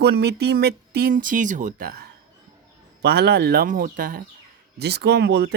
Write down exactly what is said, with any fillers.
त्रिकोणमिति में तीन चीज़ होता है। पहला लम्ब होता है जिसको हम बोलते